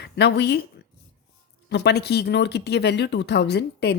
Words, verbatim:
Now we ਆਪਾਂ ਨੇ ਕੀ ignore ਕੀਤੀ ਹੈ ਵੈਲਿਊ two thousand ten